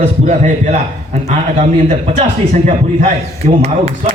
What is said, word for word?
પૂરા થાય પહેલા અને આ ગામની અંદર પચાસની સંખ્યા પૂરી થાય એવો મારો વિશ્વાસ